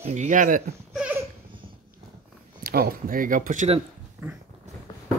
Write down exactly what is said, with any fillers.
You got it. Oh, there you go. Push it in.